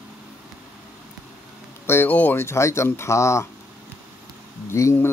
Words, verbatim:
เตโอใช้จันทายิงมัน